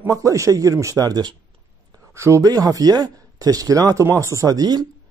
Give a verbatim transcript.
yapmakla işe girmişlerdir. Şube-i hafiye, teşkilat-ı mahsusa değil,